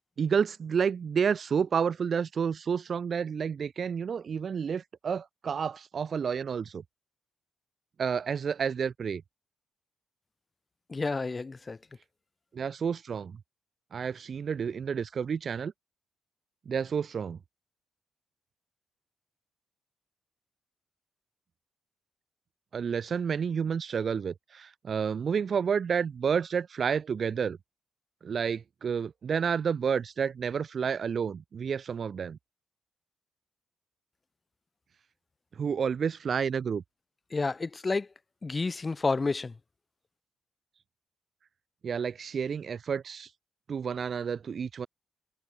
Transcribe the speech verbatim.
Eagles, like, they are so powerful, they are so so strong that, like, they can, you know, even lift a calves of a lion also, uh, as a- as their prey. Yeah, yeah, exactly. They are so strong. I have seen the di- in the Discovery Channel. They are so strong. A lesson many humans struggle with. Uh, moving forward, that birds that fly together, like, uh, then are the birds that never fly alone. We have some of them who always fly in a group. Yeah, it's like geese in formation. Yeah, like sharing efforts to one another, to each one.